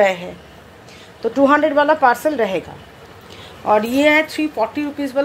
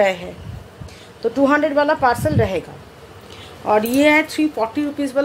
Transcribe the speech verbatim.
है, तो two hundred वाला पार्सल रहेगा। और ये है थ्री फोर्टी रुपीज़ वाला